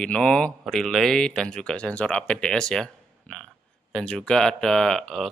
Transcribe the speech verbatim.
Arduino, relay, dan juga sensor A P D S ya. Nah, dan juga ada uh,